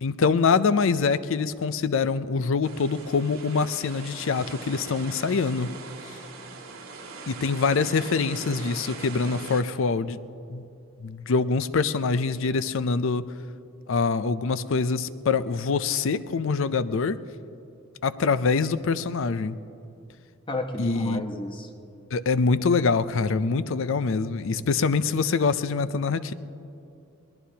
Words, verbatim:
Então nada mais é que eles consideram o jogo todo como uma cena de teatro que eles estão ensaiando. E tem várias referências disso quebrando a fourth wall, de, de alguns personagens direcionando uh, algumas coisas para você como jogador através do personagem. Cara, que demais isso. É, é muito legal, cara, muito legal mesmo. Especialmente se você gosta de metanarrativa.